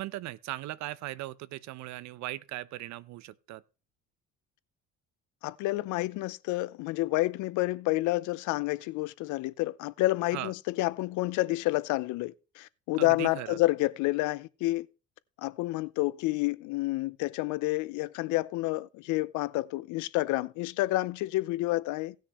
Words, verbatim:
म्हणतात नाही चांगला काय फायदा होतो त्याच्यामुळे आणि वाईट काय परिणाम होऊ शकतात? आपल्याला माहीत नसतं म्हणजे वाईट मी पहि पहिला जर सांगायची गोष्ट झाली, तर आपल्याला माहीत हां, नसतं, की आपण कोणच्या दिशेला चाललेलो आहे. अगदी उदाहरणार्थ खरं. जर घेतलेलं आहे, की आपण म्हणतो, की अं, त्याच्यामध्ये एखादी आपण अ, हे पाहत असतो Instagram. Instagramचे जे व्हिडिओ आहेत आहे,